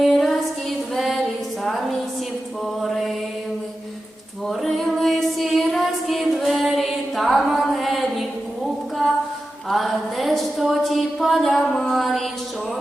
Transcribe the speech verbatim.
Мирські двері самі сі втворили, втворили сірські двері, там ангелів купка, а де ж то ті палямарі, що